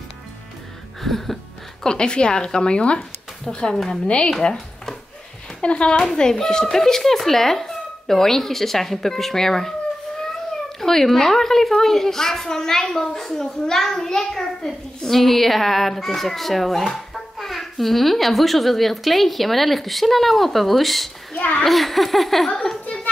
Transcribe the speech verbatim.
Kom, even je haren kammen, jongen. Dan gaan we naar beneden. En dan gaan we altijd eventjes de puppies knuffelen, hè? De hondjes, er zijn geen puppies meer, maar... Goedemorgen, lieve hondjes. Maar van mij mogen ze nog lang lekker puppies. Ja, dat is ook zo, hè. Mm-hmm. En Woesel wil weer het kleedje, maar daar ligt Lucilla nou op, hè, Woes? Ja.